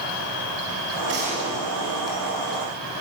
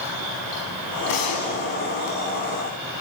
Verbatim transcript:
(no speech)